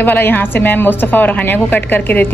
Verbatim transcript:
वाला यहाँ से मैं मुस्तफ़ा और हानिया को कट करके देती